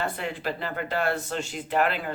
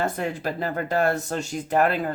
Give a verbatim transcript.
message but never does, so she's doubting herself.